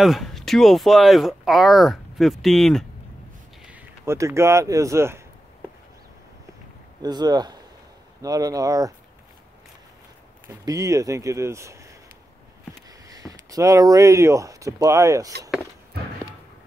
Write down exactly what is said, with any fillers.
two oh five R fifteen. What they got is a is a not an R, a B I think it is. It's not a radio, it's a bias.